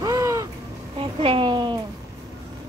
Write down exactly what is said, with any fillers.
Batman.